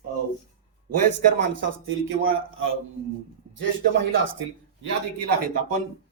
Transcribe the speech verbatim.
वयस्कर माणसं असतील किंवा ज्येष्ठ महिला असतील, या देखील आहेत. आपण